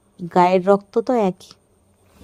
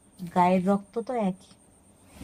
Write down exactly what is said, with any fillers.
গায়ের রক্ত তো একই।